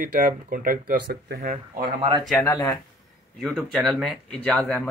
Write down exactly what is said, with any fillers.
Time contact कर सकते हैं। और हमारा चैनल है यूट्यूब चैनल में इजाज़ अहमद